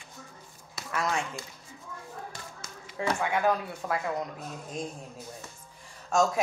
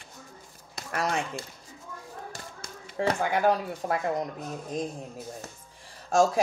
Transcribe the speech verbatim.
I like it. It's like I don't even feel like I want to be in it anyways. Okay.